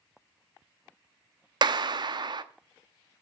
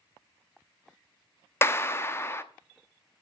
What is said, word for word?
(no speech)